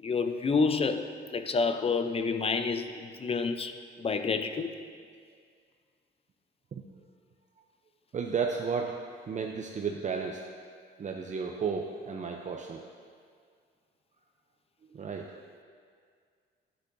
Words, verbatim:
Your views, uh, like example, maybe mine is influenced by gratitude. Well, that's what made this debate balanced. That is your hope and my caution, right?